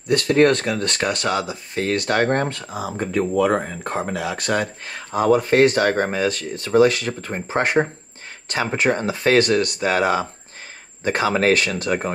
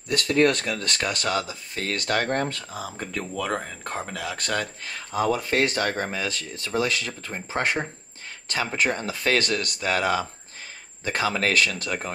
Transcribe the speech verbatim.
This video is going to discuss uh, the phase diagrams. Uh, I'm going to do water and carbon dioxide. Uh, what a phase diagram is, it's a relationship between pressure, temperature, and the phases that uh, the combinations are going